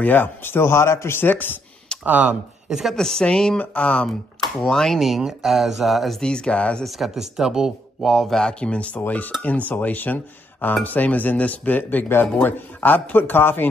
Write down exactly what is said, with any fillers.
Yeah, still hot after six. Um, it's got the same um, lining as uh, as these guys. It's got this double wall vacuum installation insulation, um, same as in this big, big bad boy. I put coffee in